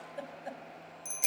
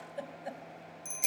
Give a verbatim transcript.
(no speech)